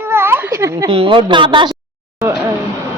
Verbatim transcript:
note